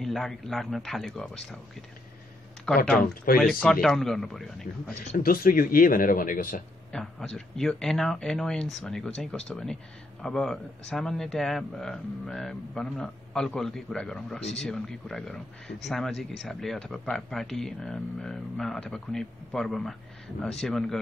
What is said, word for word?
लाग्न थालेको अवस्था हो कि कट डाउन मैले कट डाउन गर्नु पर्यो भने हजुर दोस्रो यो ए भनेर भनेको छ हजुर यो एना एनोएन्स भनेको चाहिँ कस्तो भने अब सामान्यतया भनौँ न अल्कोहलकै कुरा गरौँ रक्सी सेवनकै कुरा गरौँ सामाजिक हिसाबले अथवा पा पार्टीमा अथवा कुनै पर्वमा सेवन